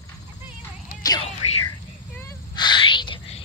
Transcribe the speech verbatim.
Get over here.